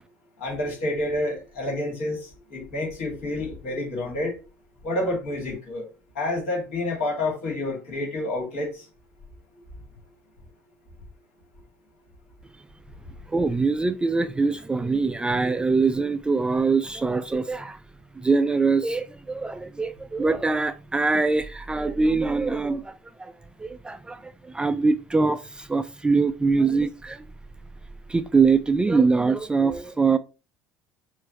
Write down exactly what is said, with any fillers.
understated elegances. It makes you feel very grounded. What about music? Has that been a part of your creative outlets? Oh, music is a huge for me. I uh, listen to all sorts of genres, but I, I have been on a, a bit of a folk music kick lately. Lots of uh,